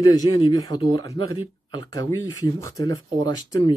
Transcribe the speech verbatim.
إلى جانب حضور المغرب القوي في مختلف أوراش التنمية.